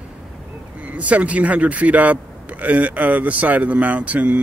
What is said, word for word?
seventeen hundred feet up uh, uh, the side of the mountain.